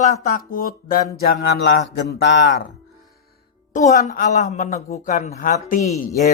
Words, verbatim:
Janganlah takut dan janganlah gentar. Tuhan Allah meneguhkan hati